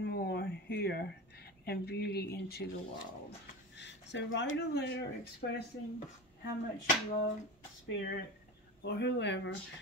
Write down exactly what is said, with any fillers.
more here and beauty into the world. So write a letter expressing how much you love Spirit or whoever